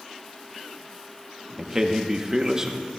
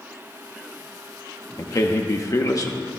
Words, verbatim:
And can he be fearless